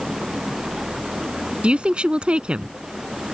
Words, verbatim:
Do you think she will take him?